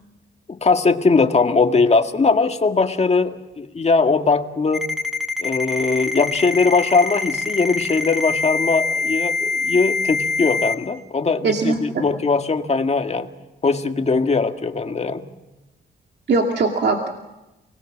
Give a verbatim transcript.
Kastettiğim de tam o değil aslında ama işte o başarıya odaklı e, ya bir şeyleri başarma hissi yeni bir şeyleri başarmayı tetikliyor bende. O da ciddi bir Kesinlikle. motivasyon kaynağı yani. Pozitif bir döngü yaratıyor bende yani. Yok, çok haklı.